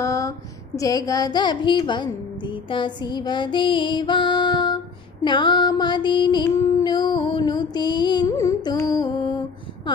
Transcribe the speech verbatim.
जगदभिवन्दित शिवदेवा नामदि निन्नु नुतियिन्तु